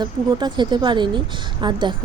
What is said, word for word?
পুরোটা খেতে পারিনি। আর দেখো